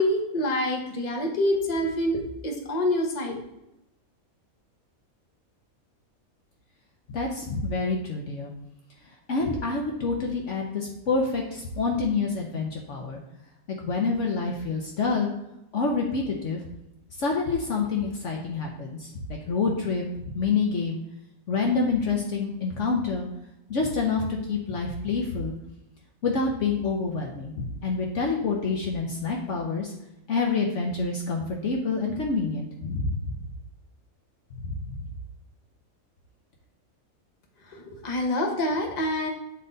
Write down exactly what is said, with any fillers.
Like reality itself in, is on your side. That's very true, dear. And I would totally add this perfect spontaneous adventure power. Like whenever life feels dull or repetitive, suddenly something exciting happens. Like road trip, mini game, random interesting encounter, just enough to keep life playful without being overwhelming. And with teleportation and snack powers, every adventure is comfortable and convenient. I love that, and